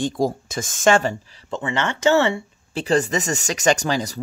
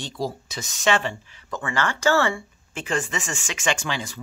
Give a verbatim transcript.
equal to seven. But we're not done because this is six x minus